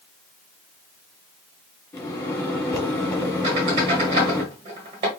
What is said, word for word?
(no speech)